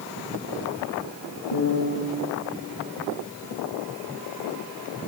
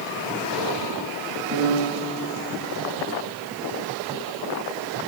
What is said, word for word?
(no speech)